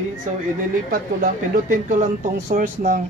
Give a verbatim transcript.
So ililipat ko lang, pindutin ko lang tong source ng